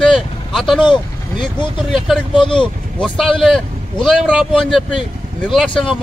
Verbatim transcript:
చెప్తే అతను నీ కూతురు ఎక్కడికి పోదు వస్తాదిలే ఉదయం రాపు అని చెప్పి నిర్లక్ష్యంగా